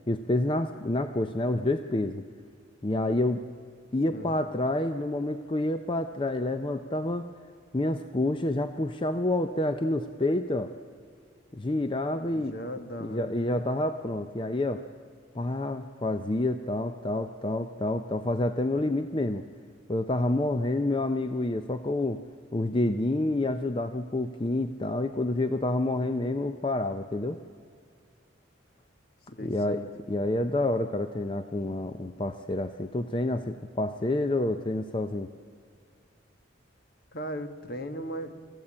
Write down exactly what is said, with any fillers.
E os pesos na, na coxa, né? Os dois pesos. E aí eu ia para trás, no momento que eu ia para trás, levantava minhas coxas, já puxava o halter aqui nos peitos, ó. Girava e já, tava. E, já, e já tava pronto. E aí, ó, pá, fazia tal, tal, tal, tal, tal, fazia até meu limite mesmo. Quando eu tava morrendo, meu amigo ia só com os dedinhos e ajudava um pouquinho e tal. E quando via que eu tava morrendo mesmo, eu parava, entendeu? Sim, e, aí, e aí é da hora, cara, treinar com uma, um parceiro assim. Tu treina assim com parceiro ou treina sozinho? Cara, eu treino, mas